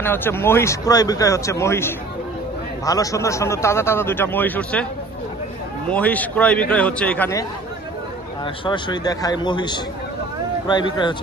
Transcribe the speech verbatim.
এখানে হচ্ছে মহিষ ক্রয় বিক্রয় হচ্ছে। মহিষ ভালো সুন্দর সুন্দর তাজা তাজা দুইটা মহিষ উঠছে। মহিষ ক্রয় বিক্রয় হচ্ছে এখানে। সরাসরি দেখায় মহিষ ক্রয় বিক্রয় হচ্ছে।